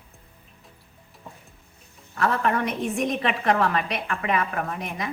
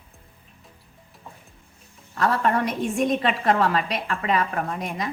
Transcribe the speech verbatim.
આવા કણોને easily cut કરવા માટે આપણે આ પ્રમાણે એના